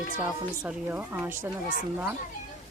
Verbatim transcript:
Etrafını sarıyor ağaçların arasından.